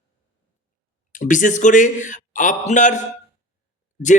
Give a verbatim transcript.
বিশেষ করে আপনার যে